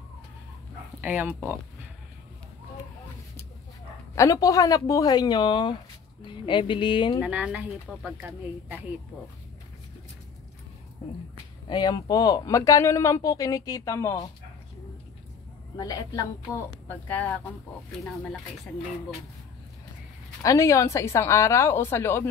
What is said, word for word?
Ayan po. Ano po hanap buhay nyo, Evelyn? Nananahi po pag kami tahi po. Ayan po. Magkano naman po kinikita mo? Maliit lang po. Pagka kung po, pinakamalaki isang libo. Ano yon sa isang araw o sa loob